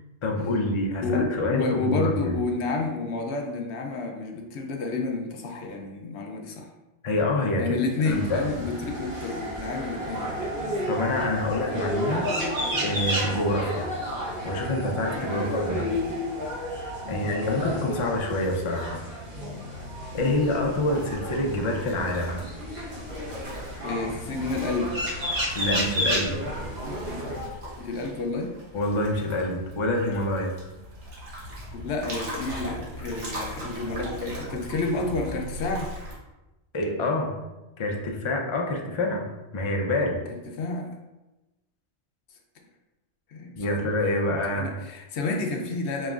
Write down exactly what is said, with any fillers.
طب قول لي، و- أسألك سؤال و- وبرضه و... والنعام، وموضوع ان النعامة مش بتطير ده تقريبا انت صح، يعني المعلومة دي صح. هي اه هي يعني كده الاتنين الكلام فاهم، ده. البطريق والط- والنعام الاتنين. طب أنا أنا هقول لك معلومة آه، في الجغرافيا، وأشوف أنت هتعرف تجاوبها ولا لأ. يعني هي ممكن تكون صعبة شوية بصراحة. إيه هي أطول سلسلة جبال في العالم؟ إيه، سلسلة جبال الألب. لا مش الألب. مش الألب والله. والله مش الألب ولا الهيمالايا. لا هو في إيه، انت بتتكلم اطول كارتفاع. إيه اه كارتفاع، اه كارتفاع، ما هي جبال. كارتفاع. مش يا عارف. ترى ايه انت انا بقى؟ ثواني كان في، لا لا